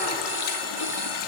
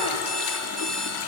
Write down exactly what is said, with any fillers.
(no speech)